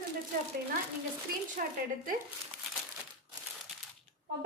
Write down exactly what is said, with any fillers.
இருந்துச்சு அப்படின்னா நீங்கள் ஸ்க்ரீன்ஷாட் எடுத்து